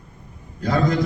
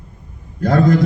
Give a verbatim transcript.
ಯಾರಿಗೂ